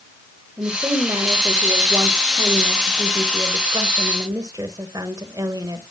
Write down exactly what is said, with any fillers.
In the same manner that he was once cunning as to busy the discretion and the mistress had found to alienate